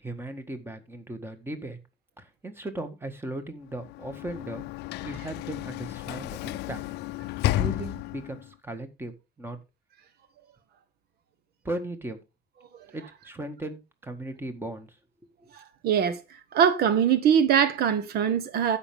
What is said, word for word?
humanity back into the debate. Instead of isolating the offender, we help them understand impact. Healing becomes collective, not punitive. It strengthens community bonds. Yes, a community that confronts uh,